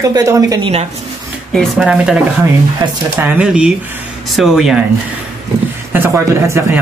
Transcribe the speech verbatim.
Kompleto kami kanina. Yes, marami talaga kami as a family. So, yan. Nasa kwarto lahat sila kanya.